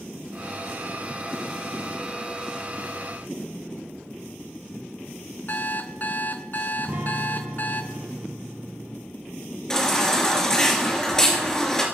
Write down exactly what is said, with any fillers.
(no speech)